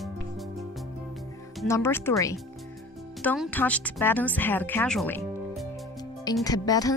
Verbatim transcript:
Number three. Don't touch Tibetan's head casually. In Tibetan